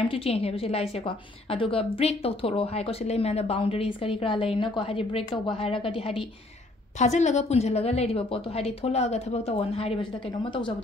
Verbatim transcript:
to change it like ko aduga break to thoro hai ko sile man the boundaries kari kra leina ko hadi break to ba hara ka di hadi phajal laga punjal laga leiri ba poto hadi thola ga thabak to on hari ba sida kaino ma to